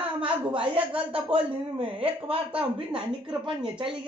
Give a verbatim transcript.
मागू भाई एक गल तो बोल दिन में एक बार तो हम भी नानी कृपा चली